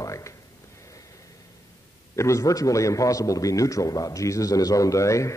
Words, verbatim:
like. It was virtually impossible to be neutral about Jesus in his own day.